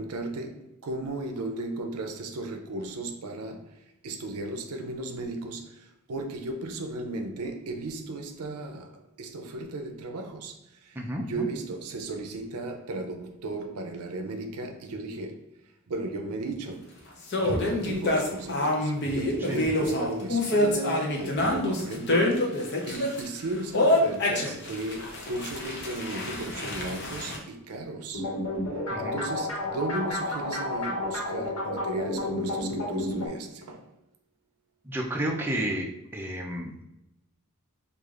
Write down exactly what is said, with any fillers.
Preguntarte cómo y dónde encontraste estos recursos para estudiar los términos médicos, porque yo personalmente he visto esta, esta oferta de trabajos. Uh-huh. Yo he visto, se solicita traductor para el área médica y yo dije, bueno, yo me he dicho. So, dann gibt das A und B Velos auf. Aufwärts, alle miteinander, ausgetönt und ersättelt. Und Action. Caros. Entonces, ¿dónde me sugieres a mí buscar materiales como estos que tú estudiaste? Yo creo que eh,